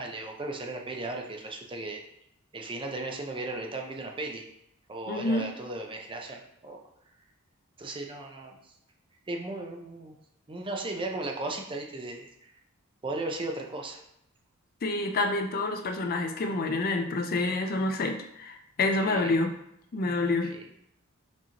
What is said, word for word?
o creo que salió una peli ahora que resulta que el final termina siendo que era, estaban viendo una peli, o Ujú. era todo de imaginación. O... Entonces, no, no. Es muy, muy- no sé, me da como la cosita, ¿viste? De, podría haber sido otra cosa. Sí, también todos los personajes que mueren en el proceso, no sé. Eso me dolió, me dolió. Sí.